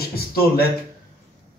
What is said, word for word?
pistolet